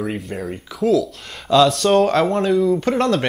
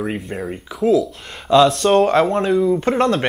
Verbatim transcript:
very, very cool. Uh, so I want to put it on the bench.